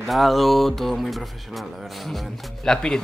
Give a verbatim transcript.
Dado, todo muy profesional, la verdad, la venta. La Spirit